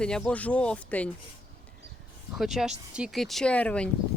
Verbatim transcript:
або жовтень. Хоча ж тільки червень.